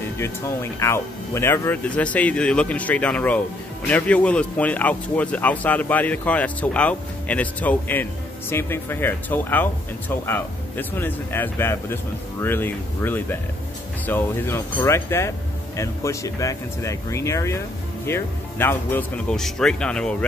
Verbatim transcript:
you're toeing out. Whenever, let's say you're looking straight down the road, whenever your wheel is pointed out towards the outside of the body of the car, that's toe out, and it's toe in. Same thing for here, toe out and toe out. This one isn't as bad, but this one's really, really bad. So he's gonna correct that and push it back into that green area here. Now the wheel's gonna go straight down the road.